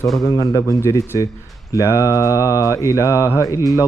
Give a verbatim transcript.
സ്വർഗം കണ്ട് പുഞ്ചിരിച്ച് ലാ ഇലാഹ ഇല്ലല്ലാഹ്